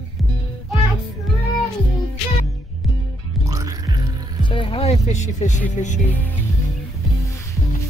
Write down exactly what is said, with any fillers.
That's really good. Say hi, fishy, fishy, fishy.